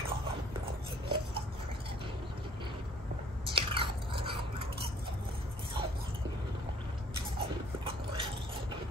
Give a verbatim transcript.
(no speech)